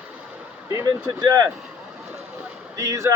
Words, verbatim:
even to death. These